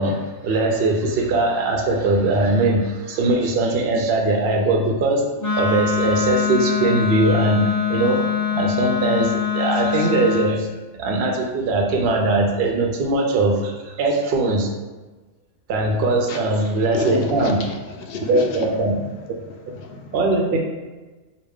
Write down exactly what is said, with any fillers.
let's say physical aspect of uh, I mean so maybe something entered their eye, but because of ex- excessive screen view and you know and sometimes I think there's a, an article that came out that uh, you know too much of headphones can cause um let's say harm to the left side. All the things